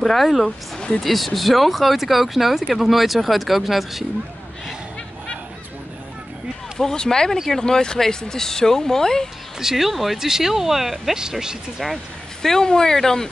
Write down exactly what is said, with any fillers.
bruiloft. Dit is zo'n grote kokosnoot. Ik heb nog nooit zo'n grote kokosnoot gezien. Volgens mij ben ik hier nog nooit geweest en het is zo mooi. Het is heel mooi. Het is heel uh, westers ziet het eruit. Veel mooier dan